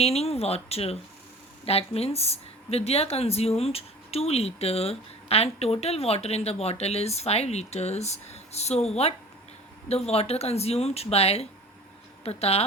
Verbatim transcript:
Containing water. That means Vidya consumed two liters and total water in the bottle is five liters. So what the water consumed by Pratap?